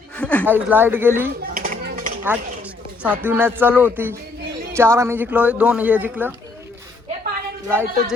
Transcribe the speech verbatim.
Light गेली. आज सातवी मॅच चालू होती. चार आम्ही जिंकलो, दोन हे जिंकलं. लाईट